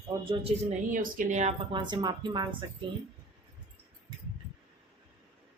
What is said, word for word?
और जो चीज़ नहीं है उसके लिए आप भगवान से माफ़ी मांग सकती हैं।